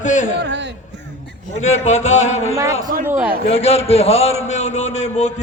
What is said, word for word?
उन्हें पता है कि अगर बिहार में उन्होंने मोदी